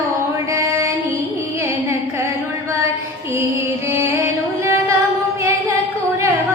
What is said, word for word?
நீ எனக்கு அருள்வாய்.